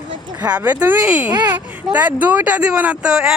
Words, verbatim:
খাবে তুমি? তাই দুইটা দিব না তো।